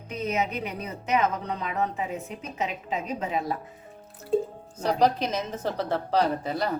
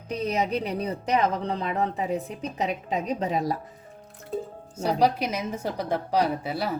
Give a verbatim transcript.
ಗಟ್ಟಿಯಾಗಿ ನೆನೆಯುತ್ತೆ, ಆವಾಗ ನಾವು ಮಾಡೋವಂಥ ರೆಸಿಪಿ ಕರೆಕ್ಟಾಗಿ ಬರಲ್ಲ. ಸಬ್ಬಕ್ಕಿ ನೆಂದು ಸ್ವಲ್ಪ ದಪ್ಪ ಆಗುತ್ತಲ್ಲ,